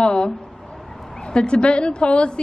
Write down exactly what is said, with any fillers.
The Tibetan policy